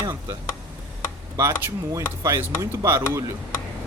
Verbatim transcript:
Bate muito, faz muito barulho.